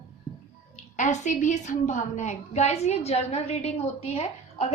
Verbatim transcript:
ऐसी भी संभावना है। गाइज ये जर्नल रीडिंग होती है।